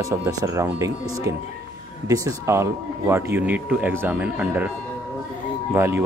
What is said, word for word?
of the surrounding skin. This is all what you need to examine under while you